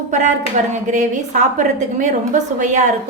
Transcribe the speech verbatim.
சூப்பராக இருக்குது பாருங்கள். கிரேவி சாப்பிட்றதுக்குமே ரொம்ப சுவையாக இருக்கும்.